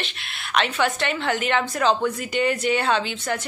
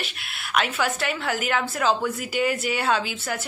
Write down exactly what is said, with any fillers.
আমি first time হালদিরামসের অপোজিটে যে হাবিবস আছে